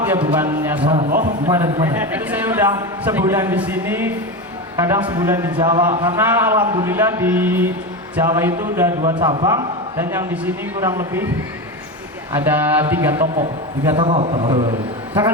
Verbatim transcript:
Ya bukannya sombong. Gimana gimana? Itu saya udah sebulan di sini, kadang sebulan di Jawa. Karena alhamdulillah di Jawa itu udah dua cabang dan yang di sini kurang lebih ada tiga toko. Tiga toko. Betul.